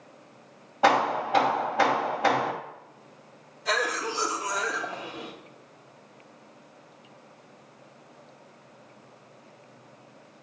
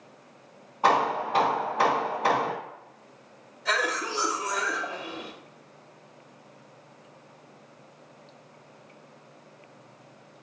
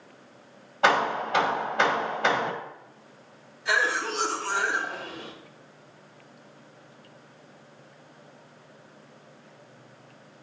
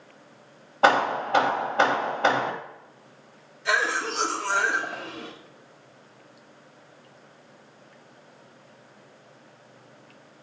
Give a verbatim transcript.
(no speech)